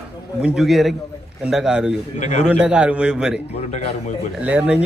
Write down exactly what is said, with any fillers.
buñ jugee rek Ndakaaru yóbbu. Ndakaaru Ndakaaru mooy bëri. Ndakaaru mooy bëri. leer na